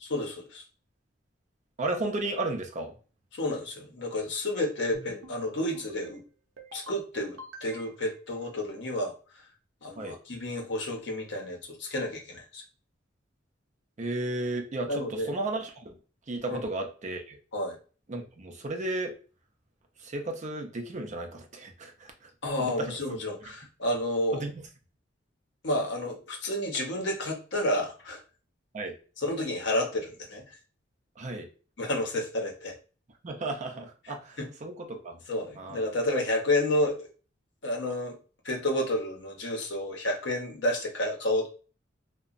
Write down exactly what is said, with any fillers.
そうです、そうです。あれ本当にあるんですか？そうなんですよ。だから全てペあのドイツでう作って売ってるペットボトルには、あのはい。空き瓶保証金みたいなやつをつけなきゃいけないんですえー、いや、よ。ちょっとそのなので、話を聞いたことがあって、はい。なんかもうそれで生活できるんじゃないかって思ああ、もったりする。ちろんもちろん。あの、できます。まあ、あの、普通に自分で買ったら、はい。その時に払ってるんでね。はい。上乗せされて。あ、そういうことか。そうね。だあから例えばひゃくえんの、あの、ペットボトルのジュースをひゃくえん出して買買おう